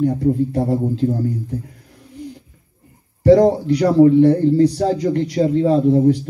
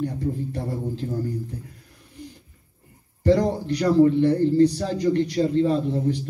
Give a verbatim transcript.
ne approfittava continuamente. Però diciamo il, il messaggio che ci è arrivato da questo